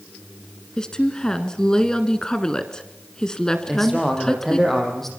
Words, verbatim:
His two hands lay on the coverlet, his left hand tightly... And strong but tender arms